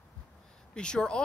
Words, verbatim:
Be sure